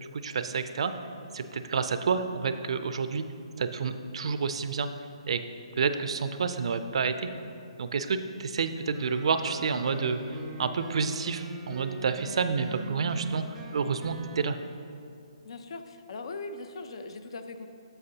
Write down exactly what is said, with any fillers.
du coup tu fasses ça et cetera. C'est peut-être grâce à toi, en fait, qu'aujourd'hui ça tourne toujours aussi bien et peut-être que sans toi ça n'aurait pas été. Donc est-ce que tu essayes peut-être de le voir, tu sais, en mode euh, un peu positif, en mode t'as fait ça mais pas pour rien justement, heureusement que t'étais là. Bien sûr. Alors oui, oui, bien sûr, j'ai j'ai tout à fait compris.